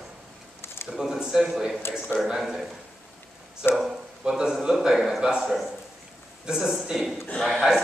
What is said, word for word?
To put it simply, experimenting. So, what does it look like in a classroom? This is Steve, my high school